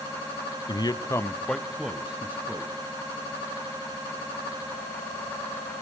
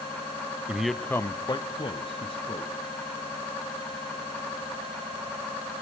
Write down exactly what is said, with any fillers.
When he had come quite close, he spoke.